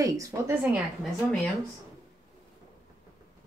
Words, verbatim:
É isso, vou desenhar aqui mais ou menos.